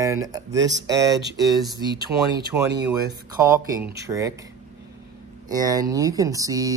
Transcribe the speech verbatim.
And this edge is the twenty twenty with caulking trick. And you can see